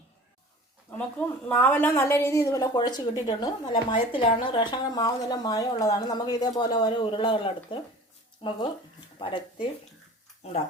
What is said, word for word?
നമുക്ക് മാവെല്ലാം നല്ല രീതിയിൽ ഇതുപോലെ കുഴച്ച് കിട്ടിയിട്ടുണ്ട്. നല്ല മയത്തിലാണ്. റേഷൻ മാവ് നല്ല മയമുള്ളതാണ്. നമുക്ക് ഇതേപോലെ ഓരോ ഉരുളകളെടുത്ത് നമുക്ക് പരത്തി ഉണ്ടാക്കാം.